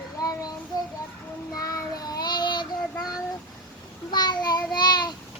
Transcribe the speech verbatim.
Valere